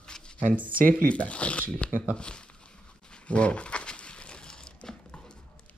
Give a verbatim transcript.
and safely packed actually. Wow.